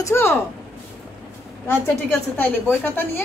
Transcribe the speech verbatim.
আচ্ছা ঠিক আছে, তাইলে বই খাতা নিয়ে